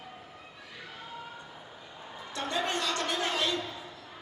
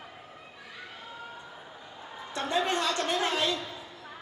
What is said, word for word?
จำได้ไหมฮะจำได้ไหม